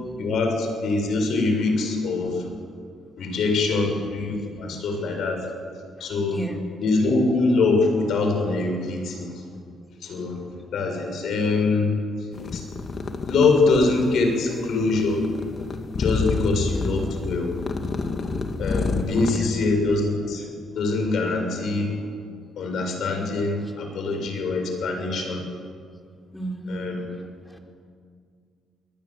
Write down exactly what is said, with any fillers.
you have there's also a risk of rejection, grief and stuff like that. So Yeah. there's no real love without vulnerability. So that's it. Um love doesn't get closure just because you loved well. Um being sincere doesn't doesn't guarantee understanding, apology or explanation. Mm-hmm. Um